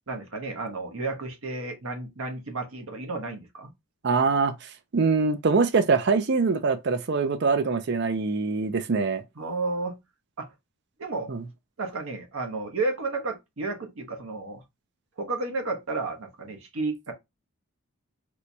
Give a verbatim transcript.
なんですかね、あの、予約して何、何日待ちとかいうのはないんですか？ああ、うーんと、もしかしたらハイシーズンとかだったらそういうことはあるかもしれないですね。ああ、あ、でも、うん。なんですかね、あの、予約はなかっ予約っていうか、その、他がいなかったら、なんですかね、仕切り、あ